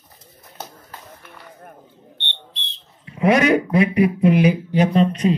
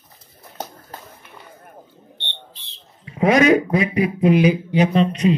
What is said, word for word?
ஒரு வெற்றி புள்ளி எம் எம் சி.